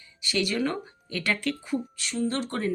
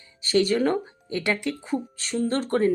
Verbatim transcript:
সেই জন্য এটাকে খুব সুন্দর করে